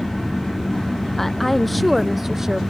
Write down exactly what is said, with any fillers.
I, I am sure, Mister Sherwood,